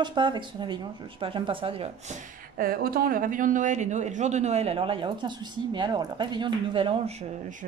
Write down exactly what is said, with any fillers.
change pas avec ce réveillon, je, je sais pas, j'aime pas ça déjà. Euh, autant le réveillon de Noël et, no et le jour de Noël, alors là il n'y a aucun souci, mais alors le réveillon du Nouvel An, je, je,